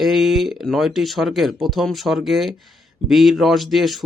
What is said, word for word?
এই নয়টি স্বর্গের প্রথম স্বর্গে বীর রস দিয়ে